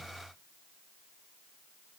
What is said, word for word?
(no speech)